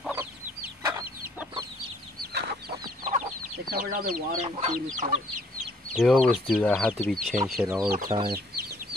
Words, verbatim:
They covered all their water and food with dirt. They always do that. I have to be changing it all the time.